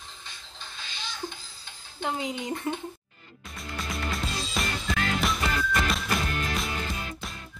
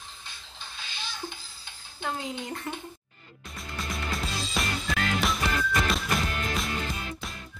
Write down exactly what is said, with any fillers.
Namili na.